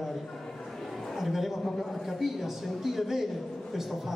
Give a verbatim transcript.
Arriveremo proprio a capire, a sentire bene questo fatto.